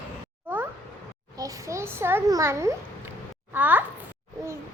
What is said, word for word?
episode one of